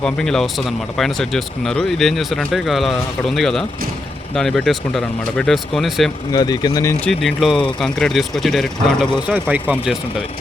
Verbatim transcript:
Pumping ఇలా వస్తుంది అనమాట. పైన సెట్ చేసుకున్నారు. ఇది ఏం చేస్తారంటే ఇక అక్కడ ఉంది కదా దాన్ని పెట్టేసుకుంటారనమాట. పెట్టేసుకొని సేమ్ అది కింద నుంచి దీంట్లో కాంక్రీట్ తీసుకొచ్చి డైరెక్ట్ దాంట్లో పోస్తే అది పైకి పంప్ చేస్తుంటుంది.